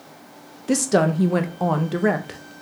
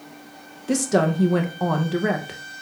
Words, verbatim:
This done, he went on direct.